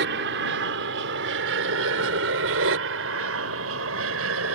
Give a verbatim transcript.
(no speech)